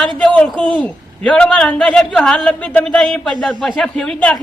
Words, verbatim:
આ રીતે ઓળખું લેવડો મારા હંગા જેટજો હાલ લબ્બી તમે ત્યાં પછી ફેવરી નાખી